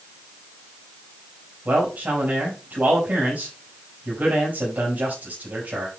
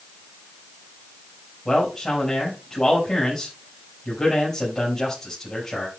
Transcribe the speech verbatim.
Well, Chalaner, to all appearance, your good aunts have done justice to their chart.